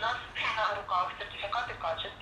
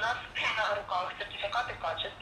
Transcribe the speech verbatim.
У нас на руках сертификаты качества.